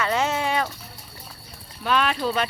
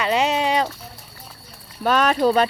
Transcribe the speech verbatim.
แล้วบาโทบา